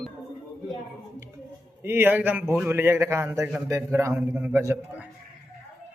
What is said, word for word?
ये एकदम भूल भुलैया देखा अंदर एकदम बैकग्राउंड एकदम गजब का।